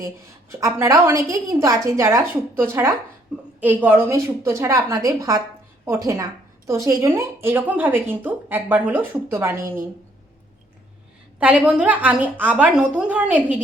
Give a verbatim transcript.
আপনারাও অনেকেই কিন্তু আছেন যারা শুক্তো ছাড়া, এই গরমে শুক্তো ছাড়া আপনাদের ভাত ওঠে না, তো সেই জন্যে এইরকমভাবে কিন্তু একবার হলেও শুক্তো বানিয়ে নিন। তাহলে বন্ধুরা আমি আবার নতুন ধরনের ভিডিও